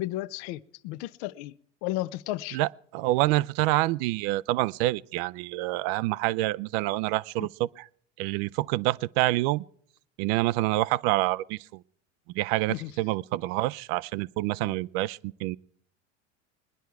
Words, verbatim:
دلوقتي صحيت بتفطر ايه ولا ما بتفطرش؟ لا هو انا الفطار عندي آه، طبعا ثابت يعني آه، اهم حاجه مثلا لو انا رايح الشغل الصبح اللي بيفك الضغط بتاع اليوم ان انا مثلا اروح اكل على عربيه فول. ودي حاجه ناس كتير ما بتفضلهاش عشان الفول مثلا ما بيبقاش ممكن